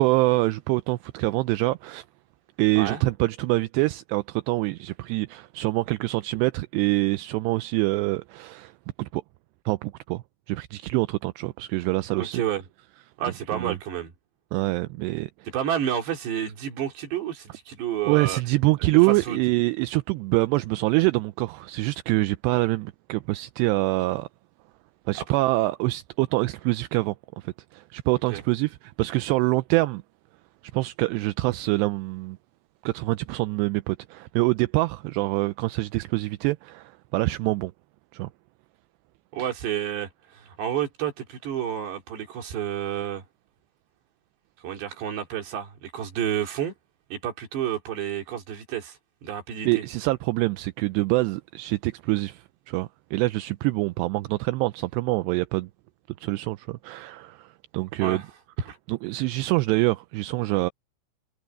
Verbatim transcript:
pas, je joue pas autant au foot qu'avant déjà. Et Ouais. j'entraîne pas du tout ma vitesse. Et entre-temps, oui, j'ai pris sûrement quelques centimètres et sûrement aussi euh, beaucoup de poids. Enfin, beaucoup de poids. J'ai pris dix kilos entre-temps, tu vois, parce que je vais à la salle Ok, aussi. ouais. Ah, c'est Donc, pas mal euh, quand même. ouais, mais... C'est pas mal, mais en fait, c'est dix bons kilos ou c'est dix kilos Ouais, euh, c'est dix bons de kilos fast-food? et, et surtout que bah, moi, je me sens léger dans mon corps. C'est juste que j'ai pas la même capacité à... Enfin, je suis Après, pas aussi, autant explosif qu'avant, en fait. Je suis pas autant ok. explosif parce que sur le long terme, je pense que je trace là quatre-vingt-dix pour cent de mes mes potes. Mais au départ, genre, euh, quand il s'agit d'explosivité, bah là, je suis moins bon. Tu vois. Ouais, c'est... En vrai, toi, t'es plutôt euh, pour les courses... euh, Comment dire, comment on appelle ça? Les courses de fond et pas plutôt euh, pour les courses de vitesse, de Mais rapidité. c'est ça le problème, c'est que de base, j'étais explosif. Tu vois. Et là, je ne suis plus bon par manque d'entraînement, tout simplement. En vrai, il n'y a pas d'autre solution, tu vois. Donc, euh, Ouais. donc c'est- j'y songe d'ailleurs. J'y songe à